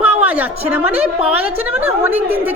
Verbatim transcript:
পাওয়া যাচ্ছে না, মানে পাওয়া যাচ্ছে না মানে অনেক দিন থেকে